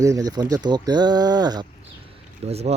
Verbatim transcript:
เรื่องก็จะฝนจะตกเด้อครับโดยเฉพาะ